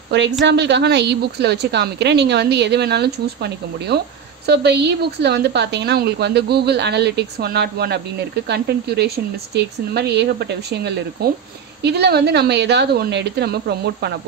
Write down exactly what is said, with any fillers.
ஒரு எக்ஸாம்பிளுக்காக நான் இ புக்ஸில் வச்சு காமிக்கிறேன். நீங்கள் வந்து எது வேணாலும் சூஸ் பண்ணிக்க முடியும். ஸோ இப்போ இ புக்ஸில் வந்து பார்த்தீங்கன்னா உங்களுக்கு வந்து Google analytics one not one அப்படின்னு இருக்குது, கண்டென்ட் கியூரேஷன் மிஸ்டேக்ஸ், இந்த மாதிரி ஏகப்பட்ட விஷயங்கள் இருக்கும். இதில் வந்து நம்ம ஏதாவது ஒன்று எடுத்து நம்ம ப்ரொமோட் பண்ண போகிறோம்.